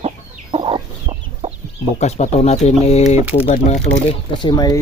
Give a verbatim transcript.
Bukas pa to natin ipugad mga kalodi kasi may